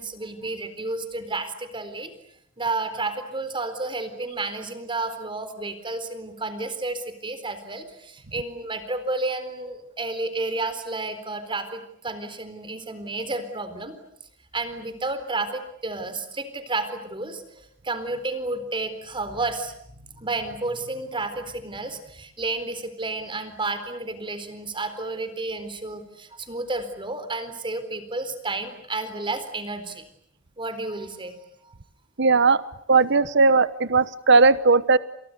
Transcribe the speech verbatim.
will be reduced drastically. The traffic rules also help in managing the flow of vehicles in congested cities as well. In metropolitan ale- areas, like uh, traffic congestion is a major problem, and without traffic uh, strict traffic rules, commuting would take hours. By enforcing traffic signals, lane discipline, and parking regulations, authority ensure smoother flow and save people's time as well as energy. What do you will say? Yeah, what you say, wa- it was correct totally.